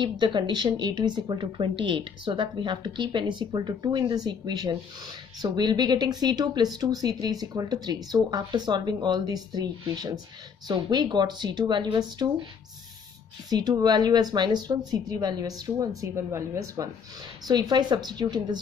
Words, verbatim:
keep the condition a two is equal to twenty-eight, so that we have to keep n is equal to two in this equation. So we'll be getting c two plus two c three is equal to three. So after solving all these three equations, so we got c two value as two, c two value as minus one, c three value as two, and c one value as one. So if I substitute in this